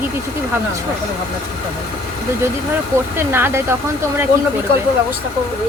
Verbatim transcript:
কিছু কি ভাবছো? কোনো ভাবনা চিন্তা হয়, তো যদি ধরো করতে না দেয় তখন তোমরা অন্য বিকল্প ব্যবস্থা করবে।